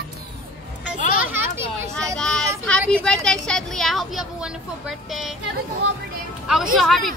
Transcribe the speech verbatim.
I'm so oh, happy for Shedley. Hi guys, happy, happy birthday, Shedley. I hope you have a wonderful birthday. Have a go over there. I was so happy.